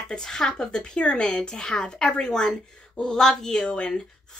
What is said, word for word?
at the top of the pyramid to have everyone love you and